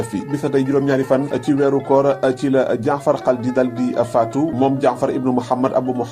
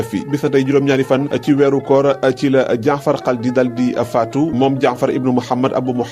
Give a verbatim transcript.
fi bisa tey juróom-ñaari fan ci weeru koor ci la Jaafar Xaldi dal di faatu moom Jaafar ibnu Muhammad Abu